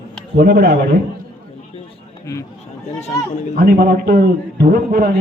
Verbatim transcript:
कोणाकडे आवड आहे आणि मला वाटतं धुरंबुराने